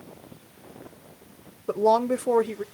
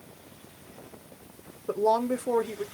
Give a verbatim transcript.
But long before he